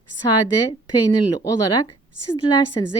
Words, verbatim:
sade peynirli olarak siz dilerseniz